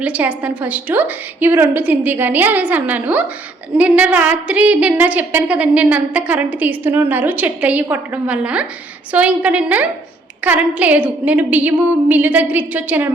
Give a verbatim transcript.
ఇలా చేస్తాను ఫస్ట్, ఇవి రెండు తింది కానీ అనేసి అన్నాను. నిన్న రాత్రి నిన్న చెప్పాను కదండి, నిన్న అంతా కరెంట్ తీస్తూనే ఉన్నారు చెట్లు అయ్యి కొట్టడం వల్ల. సో ఇంకా నిన్న కరెంట్ లేదు, నేను బియ్యము మిల్లు దగ్గర ఇచ్చి వచ్చాను.